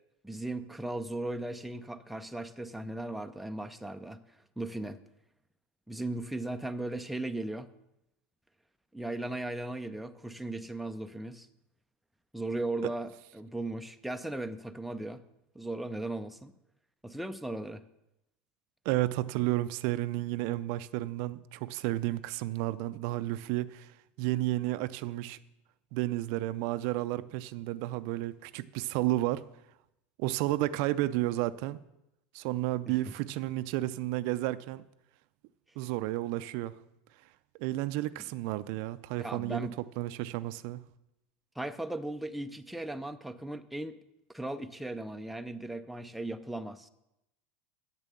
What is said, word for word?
Bizim Kral Zoro'yla şeyin ka- karşılaştığı sahneler vardı en başlarda. Luffy'nin. Bizim Luffy zaten böyle şeyle geliyor. Yaylana yaylana geliyor. Kurşun geçirmez Luffy'miz. Zoro'yu orada bulmuş. Gelsene benim takıma diyor. Zoro neden olmasın? Hatırlıyor musun oraları? Evet, hatırlıyorum, serinin yine en başlarından çok sevdiğim kısımlardan. Daha Luffy yeni yeni açılmış denizlere, maceralar peşinde, daha böyle küçük bir salı var. O salı da kaybediyor zaten. Sonra bir fıçının içerisinde gezerken Zoro'ya ulaşıyor. Eğlenceli kısımlardı ya. Tayfanın Ya yeni ben toplanış aşaması. Tayfa'da bulduğu ilk iki eleman takımın en kral iki elemanı. Yani direktman şey yapılamaz.